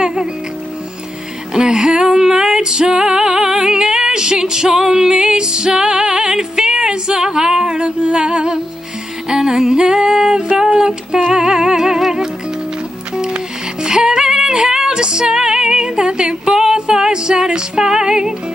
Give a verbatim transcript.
And I held my tongue as she told me, son, fear is the heart of love. And I never looked back. If heaven and hell decide that they both are satisfied,